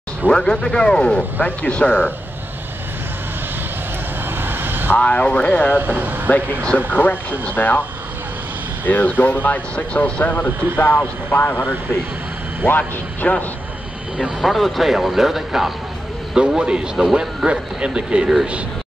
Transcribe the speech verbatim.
We're good to go. Thank you, sir. High overhead, making some corrections now, is Golden Knight six oh seven at two thousand five hundred feet. Watch just in front of the tail, and there they come. The Woodies, the wind drift indicators.